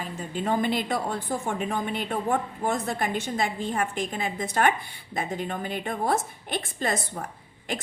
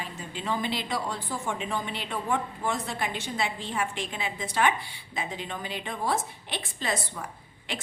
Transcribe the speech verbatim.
in the denominator also. For denominator, what was the condition that we have taken at the start? That the denominator was x plus one.